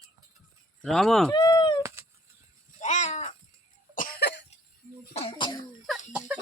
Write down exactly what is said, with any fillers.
Rama